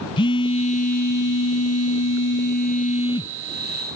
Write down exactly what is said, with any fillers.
(no speech)